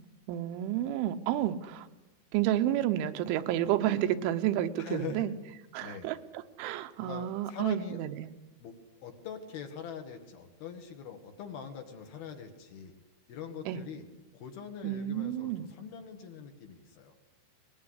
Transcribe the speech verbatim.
어. 어우 굉장히 흥미롭네요. 저도 약간 읽어 봐야 되겠다는 생각이 또 드는데. 네. 뭔가 아. 아 사람이 네네. 뭐 어떻게 살아야 될지 어떤 식으로 어떤 마음가짐으로 살아야 될지 이런 예. 것들이 고전을 읽으면서 좀 음. 선명해지는 느낌이 있어요.